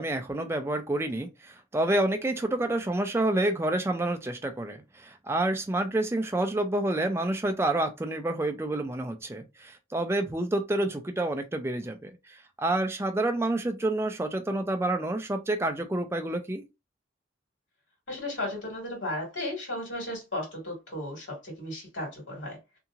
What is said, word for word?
আমি এখনো ব্যবহার করিনি। তবে অনেকেই ছোটখাটো সমস্যা হলে ঘরে সামলানোর চেষ্টা করে। আর স্মার্ট ড্রেসিং সহজলভ্য হলে মানুষ হয়তো আরো আত্মনির্ভর হয়ে উঠবে বলে মনে হচ্ছে। তবে ভুল তথ্যেরও ঝুঁকিটা অনেকটা বেড়ে যাবে। আর সাধারণ মানুষের জন্য সচেতনতা বাড়ানোর সবচেয়ে কার্যকর উপায়গুলো কি? আসলে সচেতনতা বাড়াতে সহজ ভাষায় স্পষ্ট তথ্য সবথেকে বেশি কার্যকর হয়।